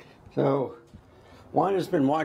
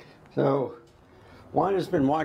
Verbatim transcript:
So, Juan has been watching